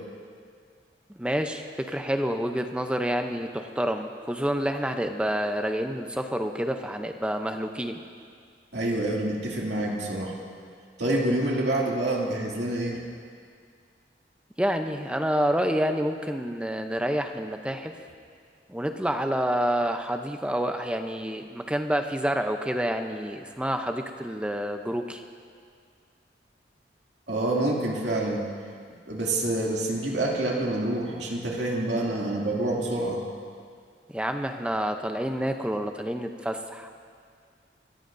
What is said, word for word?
ماشي، فكرة حلوة، وجهة نظر يعني تحترم، خصوصا ان احنا هنبقى راجعين من سفر وكده فهنبقى مهلوكين. ايوه ايوه، انا متفق معاك بصراحة. طيب واليوم اللي بعده بقى مجهز لنا ايه؟ يعني انا رأيي يعني ممكن نريح من المتاحف ونطلع على حديقة او يعني مكان بقى فيه زرع وكده، يعني اسمها حديقة الجروكي. اه ممكن فعلا. بس بس نجيب اكل قبل ما نروح، عشان انت فاهم بقى انا انا بجوع بسرعة. يا عم احنا طالعين ناكل ولا طالعين نتفسح؟